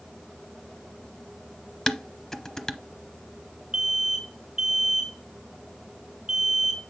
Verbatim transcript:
(no speech)